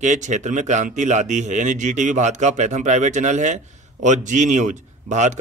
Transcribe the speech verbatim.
के क्षेत्र में क्रांति ला दी है। यानी जी टीवी भारत का प्रथम प्राइवेट चैनल है और जी न्यूज भारत